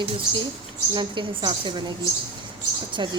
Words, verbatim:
उसकी लेंथ के हिसाब से बनेगी। अच्छा जी,